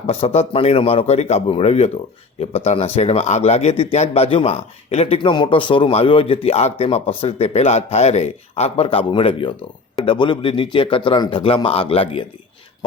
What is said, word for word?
સતત પાણીનો મારો કરી કાબુ મેળવ્યો હતો. એ પતરાના શેડમાં આગ લાગી હતી. ત્યાં જ બાજુમાં ઇલેક્ટ્રિકનો મોટો શોરૂમ આવ્યો, જેથી આગ તેમાં પસરી તે પહેલાં ફાયરે આગ પર કાબુ મેળવ્યો હતો. ડબોલી બ્રિજ નીચે કચરાના ઢગલામાં આગ લાગી હતી.